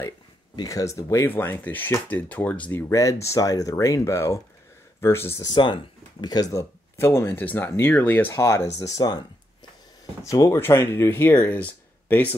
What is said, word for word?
light, because the wavelength is shifted towards the red side of the rainbow versus the sun, because the filament is not nearly as hot as the sun. So what we're trying to do here is basically